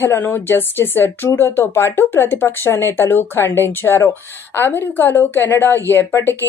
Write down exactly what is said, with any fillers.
లను జస్టిస్ ట్రూడోతో పాటు ప్రతిపక్ష నేతలు ఖండించారు. అమెరికాలో కెనడా ఎప్పటికీ